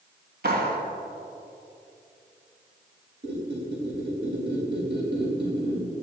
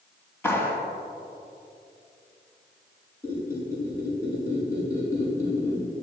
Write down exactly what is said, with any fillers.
(no speech)